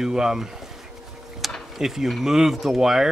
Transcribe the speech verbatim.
you, um, if you move the wire,